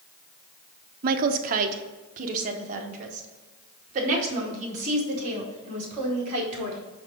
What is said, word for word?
Michael's kite, Peter said without interest. But next moment he had seized the tail and was pulling the kite toward him.